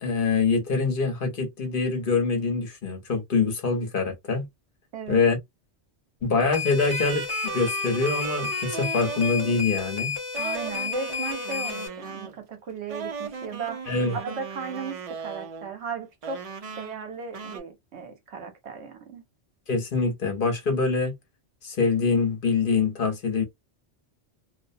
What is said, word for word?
e, yeterince hak ettiği değeri görmediğini düşünüyorum. Çok duygusal bir karakter Evet. ve bayağı fedakarlık gösteriyor ama kimse farkında değil yani. Aynen. Resmen şey olmuş yani katakulleye gitmiş ya da Evet. arada kaynamış bir karakter. Halbuki çok değerli bir e, karakter yani. Kesinlikle. Başka böyle sevdiğin, bildiğin, tavsiye edip